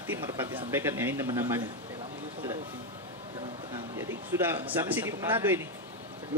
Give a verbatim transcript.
Tim merpati sampaikan ya, ini namanya sudah tenang. Jadi sudah sana sini Manado ini.